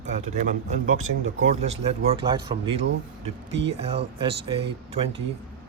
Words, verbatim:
Uh, today I'm unboxing the cordless L E D work light from Lidl, the P L S A twenty